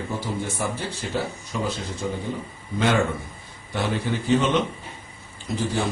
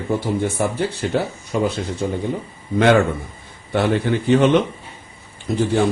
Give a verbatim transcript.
প্রথম যে সাবজেক্ট সেটা সবার শেষে চলে গেল ম্যারাডোনা। তাহলে এখানে কি হলো, যদি